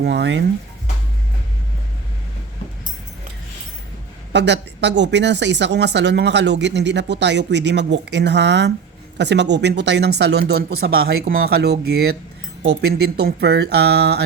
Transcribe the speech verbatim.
Wine. Pag, pag open na sa isa ko nga salon mga kalugit, hindi na po tayo pwede mag walk-in ha. Kasi mag-open po tayo ng salon doon po sa bahay ko mga kalugit. Open din tong per, uh,